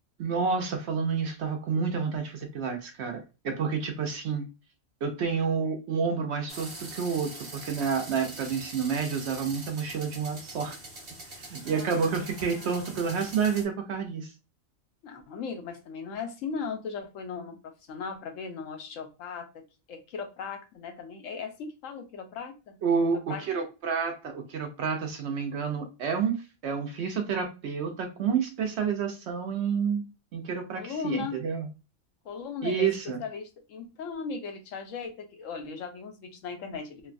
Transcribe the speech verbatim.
Nossa, falando nisso, eu tava com muita vontade de fazer pilates, cara. É porque, tipo assim, eu tenho um ombro mais torto do que o outro, porque na, na época do ensino médio eu usava muita mochila de um lado só. E acabou que eu fiquei torto pelo resto da vida por causa disso. Não, amigo, mas também não é assim, não. Tu já foi num, num profissional para ver, num osteopata, qui- é quiropracta, né? Também. É, é assim que fala, quiropracta? O, o Quiropracta. quiroprata, o quiroprata, se não me engano, é um, é um fisioterapeuta com especialização em, em quiropraxia, Coluna, entendeu? coluna, ele é Isso. especialista. Então, amiga, ele te ajeita. que- Olha, eu já vi uns vídeos na internet. Ele